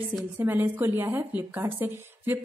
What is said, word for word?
Cell से मैंने इसको लिया है फ्लिपकार्ट से। फ्लिप